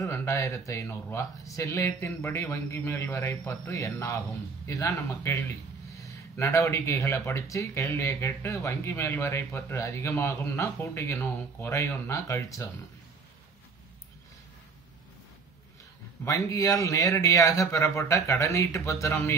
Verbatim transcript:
ரெண்டாயிரத்தி ஐநூறுரூவா. செல்லியத்தின்படி வங்கி மேல் வரை பற்று என்னாகும்? இதுதான் நம்ம கேள்வி. நடவடிக்கைகளை படித்து கேள்வியை கேட்டு வங்கி மேல் வரை பற்று அதிகமாகும்னா கூட்டிக்கணும், குறையும்னா கழிச்சிடணும். வங்கியால் நேரடியாக பெறப்பட்ட கடனீட்டு பத்திரம்